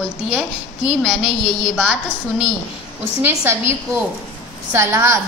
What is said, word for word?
बोलती है कि मैंने ये ये बात सुनी। उसने सभी को सलाह